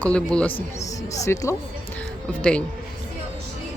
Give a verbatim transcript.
Коли було світло в день,